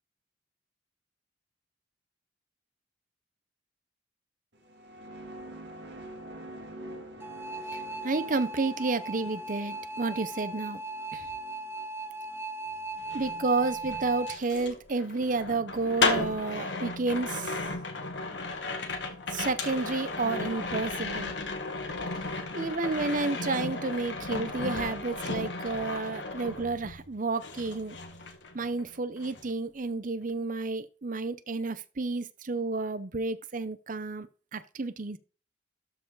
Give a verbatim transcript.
I completely agree with that, what you said now. Because without health, every other goal uh, becomes secondary or impossible. Even when I'm trying to make healthy habits like uh, regular walking, mindful eating, and giving my mind enough peace through uh, breaks and calm activities,